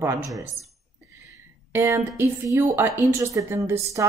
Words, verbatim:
Rogers. And if you are interested in this stuff,